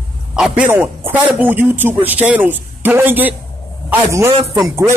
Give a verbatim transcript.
I've been on credible YouTubers' channels doing it. I've learned from great